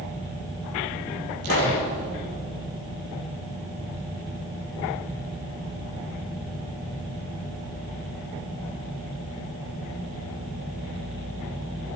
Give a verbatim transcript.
(no speech)